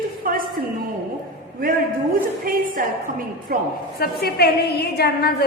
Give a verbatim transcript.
First know where those pains are coming from. सबसे पहले ये जानना